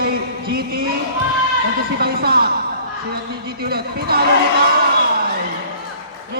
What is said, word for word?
G T. Nandiyan si Baisa. Si G T ulit. Pinalo ni Kai.